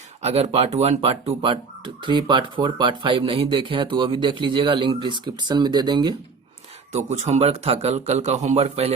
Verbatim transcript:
अगर part one, part two, part three, part four, part five नहीं देखे हैं तो वो भी देख लीजिएगा, लिंक डिस्क्रिप्शन में दे देंगे। तो कुछ होमवर्क था कल कल का होमवर्क पहले